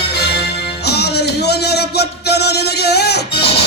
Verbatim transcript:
ಆದರೆ ಇವನ್ಯಾರ ಕೊಟ್ಟನೋ ನಿನಗೆ?